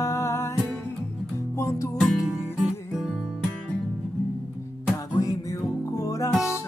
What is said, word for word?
Ai, quanto querer trago em meu coração.